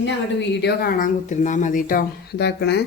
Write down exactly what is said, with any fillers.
പിന്നെ അങ്ങോട്ട് വീഡിയോ കാണാൻ കുത്തിരുന്നാൽ മതി കേട്ടോ. ഇതാക്കണേ.